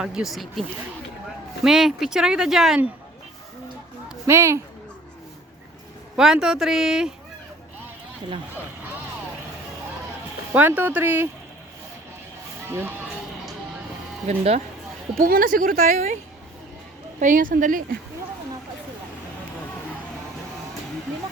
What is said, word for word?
Baguio City. Me, picture kita dyan. Me. One, two, three. Lang. One, two, three. Yun. Ganda. Upo muna siguro tayo eh. Pahinga sandali.